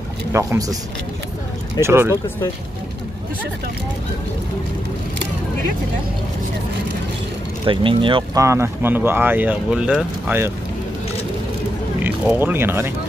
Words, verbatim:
Yoqimsiz. Chiroyli. Сколько стоит? тысяча сто. Берете, да? Так, menga yoqqani mana bu ayiq bo'ldi. Ayiq og'irligini qarang.